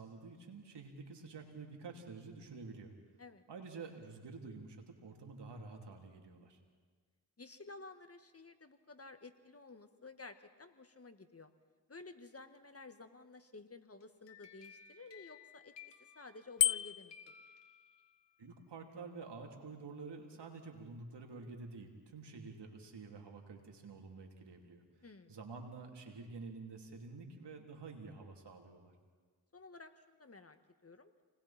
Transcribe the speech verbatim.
sağladığı için şehirdeki sıcaklığı birkaç derece düşürebiliyor. Evet. Ayrıca rüzgarı da yumuşatıp ortamı daha rahat hale geliyorlar. Yeşil alanların şehirde bu kadar etkili olması gerçekten hoşuma gidiyor. Böyle düzenlemeler zamanla şehrin havasını da değiştirir mi yoksa etkisi sadece o bölgede mi kalır? Büyük parklar ve ağaç koridorları sadece bulundukları bölgede değil, tüm şehirde ısıyı ve hava kalitesini olumlu etkileyebiliyor. Hmm. Zamanla şehir genelinde serinlik ve daha iyi hava sağlıyorlar. Son olarak şunu da merak ediyorum.